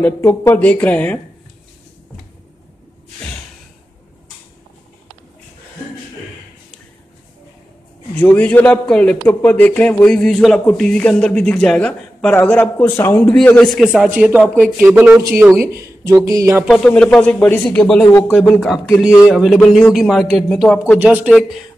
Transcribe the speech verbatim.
Laptop पर देख रहे हैं जो विजुअल आप लैपटॉप पर देख रहे हैं वही विजुअल आपको टीवी के अंदर भी दिख जाएगा। पर अगर आपको साउंड भी अगर इसके साथ चाहिए तो आपको एक केबल और चाहिए होगी, जो कि यहाँ पर तो मेरे पास एक बड़ी सी केबल है, वो केबल आपके लिए अवेलेबल नहीं होगी मार्केट में। तो आपको जस्ट एक